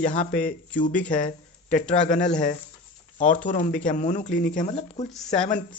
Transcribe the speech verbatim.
यहाँ पे क्यूबिक है, टेट्रागनल है, ऑर्थोरोम्बिक है, मोनोक्लिनिक है, मतलब कुल सेवन